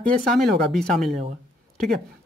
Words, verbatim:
ए शामिल होगा, बी शामिल नहीं होगा। ठीक है,